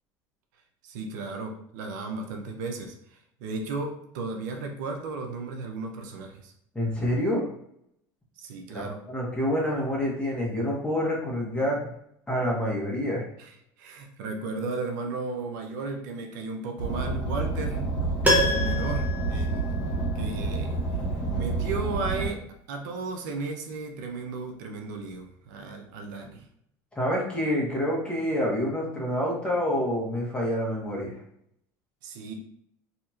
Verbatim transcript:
Sí, claro, la daban bastantes veces. De hecho, todavía recuerdo los nombres de algunos personajes. ¿En serio? Sí, claro. Bueno, qué buena memoria tienes. Yo no puedo recordar a la mayoría. Recuerdo al hermano mayor, el que me cayó un poco mal, Walter, y al menor, el que metió a, e- a todos en ese tremendo, tremendo lío, al, al Dani. ¿Sabes que creo que había un astronauta o me falla la memoria? Sí,